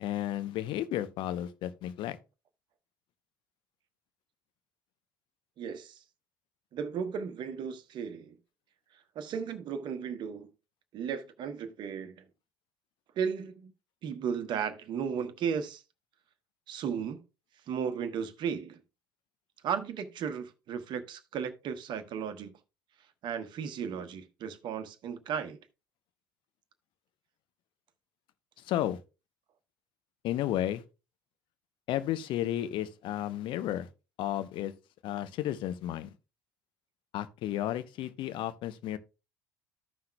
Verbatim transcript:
and behavior follows that neglect. Yes, the broken windows theory. A single broken window left unrepaired tell people that no one cares. Soon, more windows break. Architecture reflects collective psychology and physiology response in kind. So, in a way, every city is a mirror of its uh, citizens' mind. A chaotic city often mirrors